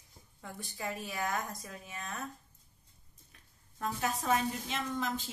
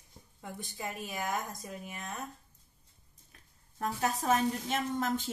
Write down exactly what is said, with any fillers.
Bagus sekali ya hasilnya. Langkah selanjutnya Mamsi